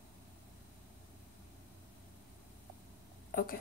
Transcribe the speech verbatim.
Okay.